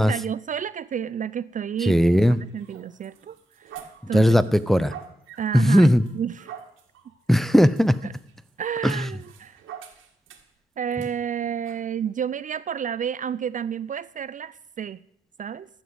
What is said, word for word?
O sea, yo soy la que estoy, la que estoy Sí, en ese sentido, ¿cierto? tú eres Entonces, la pecora. ajá. Eh, yo me iría por la B, aunque también puede ser la C, ¿sabes?